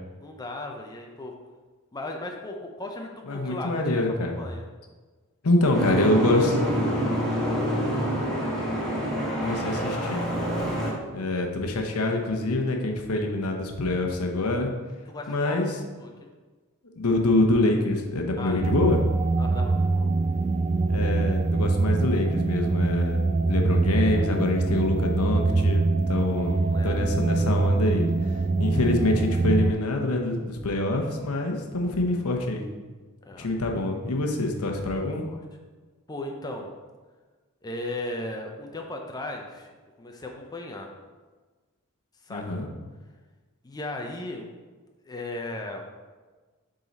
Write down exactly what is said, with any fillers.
Não dava, e aí, pô. Mas, mas pô, qual time tu Mas curte muito lá? Qual time tu maneiro, cara. acompanha? Então, cara, eu gosto. Comecei a assistir. É, tô bem chateado, inclusive, né, que a gente foi eliminado dos playoffs agora. Tu gosta de qual? Mas, Pô, que- do, do, do Lakers, é, dá pra Ah, ouvir de boa? ah, dá. É, eu gosto mais do Lakers mesmo. É, LeBron James, agora a gente tem o Luka Doncic, então tô É. nessa, nessa onda aí. Infelizmente a gente foi eliminado, né, dos dos playoffs, mas estamos firme e forte aí. O É. time tá bom. E vocês, torcem pra algum? Forte. Pô, então, é, um tempo atrás, eu comecei a acompanhar, saca? Aham. E aí, é,